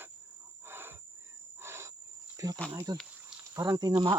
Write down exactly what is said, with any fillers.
Pero pang idol, parang tinama.